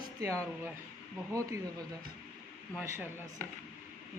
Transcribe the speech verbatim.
तैयार हुआ है, बहुत ही ज़बरदस्त माशाल्लाह से।